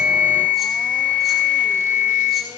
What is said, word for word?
(no speech)